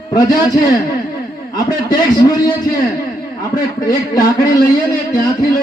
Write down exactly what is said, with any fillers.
પ્રજા છે, આપણે ટેક્સ ભરીએ છીએ, આપણે એક ટાંકણી લઈએ ને ત્યાંથી